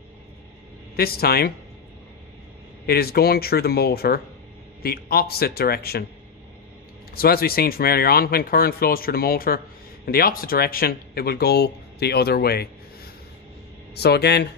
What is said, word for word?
This time, it is going through the motor the opposite direction. So as we've seen from earlier on, when current flows through the motor in the opposite direction, it will go the other way. So again,